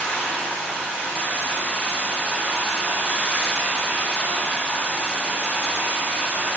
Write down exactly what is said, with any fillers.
(no speech)